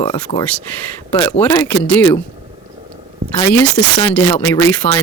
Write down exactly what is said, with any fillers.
of course. But what I can do, I use the sun to help me refine